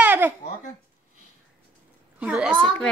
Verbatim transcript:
Rokke? Hun ved altså ikke, hvad